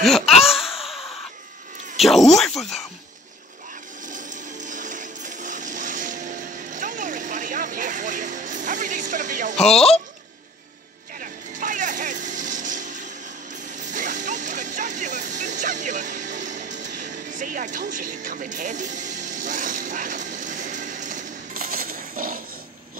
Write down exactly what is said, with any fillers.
Ah! Get away from them! Don't worry, buddy, I'm here for you. Everything's gonna be okay. Huh? Get him by the head! Go for the jugular! The jugular! See, I told you he'd come in handy.